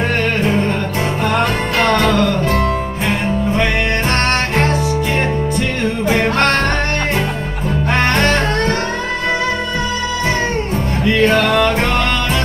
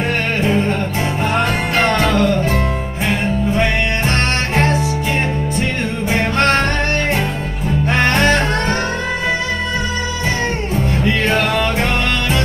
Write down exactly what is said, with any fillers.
You're gonna